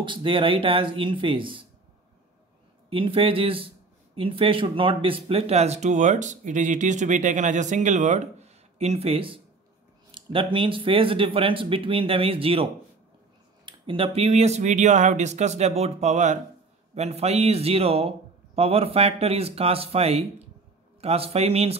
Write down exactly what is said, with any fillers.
they write as in phase. In phase is in phase should not be split as two words. It is it is to be taken as a single word, in phase. That means phase difference between them is zero. In the previous video I have discussed about power. When phi is zero, power factor is cos phi. Cos phi means